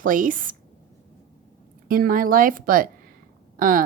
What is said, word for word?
place in my life, but uh,